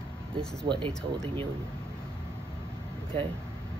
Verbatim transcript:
This is what they told the union. Okay?